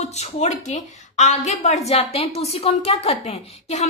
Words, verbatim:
छोड़ के आगे बढ़ जाते हैं तो उसी को हम क्या कहते हैं कि हम